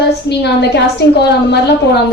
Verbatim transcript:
நீங்க அந்த காஸ்டிங் கால் அந்த மாதிரிலாம் போலாம்.